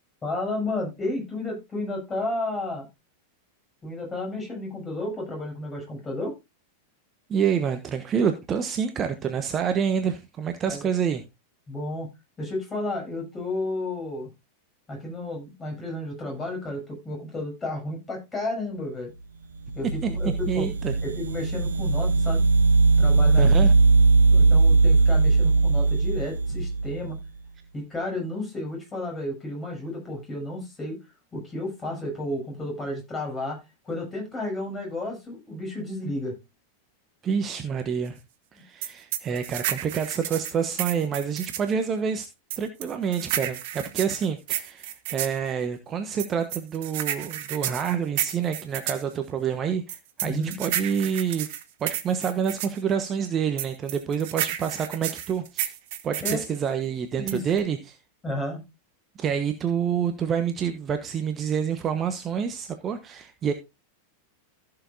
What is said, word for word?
Fala, mano. Ei, tu ainda, tu ainda tá, tu ainda tá mexendo em computador, pô, trabalhando com negócio de computador? E aí, mano, tranquilo? Tô sim, cara, tô nessa área ainda. Como é que tá as É, coisas aí? bom, deixa eu te falar, eu tô aqui no, na empresa onde eu trabalho, cara, eu tô, meu computador tá ruim pra caramba, velho. Eu fico, eu fico, Eita. eu fico mexendo com nota, sabe? Trabalho na Aham. então eu tenho que ficar mexendo com nota direto, sistema. E, cara, eu não sei, eu vou te falar, velho, eu queria uma ajuda porque eu não sei o que eu faço, velho, para o computador parar de travar. Quando eu tento carregar um negócio, o bicho desliga. Vixe, Maria. É, cara, complicado essa tua situação aí, mas a gente pode resolver isso tranquilamente, cara. É porque assim, é, quando se trata do, do hardware em si, né, que no caso é o teu problema aí, a gente Uhum. pode, pode começar vendo as configurações dele, né? Então depois eu posso te passar como é que tu pode É pesquisar aí dentro isso. dele. Aham. Que aí tu, tu vai me, di- vai conseguir me dizer as informações, sacou? E aí